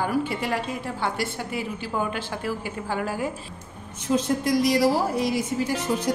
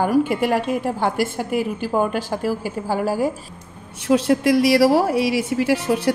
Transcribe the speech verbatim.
দারুণ খেতে লাগে। এটা ভাতের সাথে, রুটি পরোটার সাথেও খেতে ভালো লাগে। সর্ষের তেল দিয়ে দেবো। এই রেসিপিটা সর্ষের